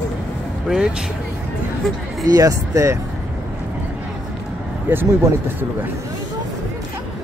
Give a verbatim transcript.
Bridge y este y es muy bonito este lugar.